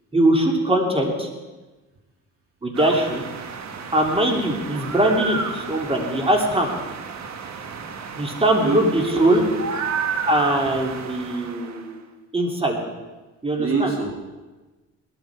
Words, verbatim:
He will shoot content with that shoe, and mind you, he's branding it his own brand. He has stamp. The stamp below the sole and the inside. You understand? Yes.